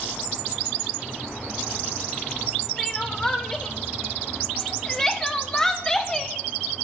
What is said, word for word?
They don't love me. They don't love me.